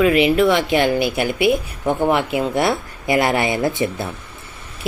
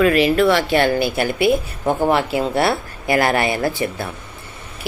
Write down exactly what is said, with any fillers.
ఇప్పుడు రెండు వాక్యాలని కలిపి ఒక వాక్యంగా ఎలా రాయాలో చెప్దాం.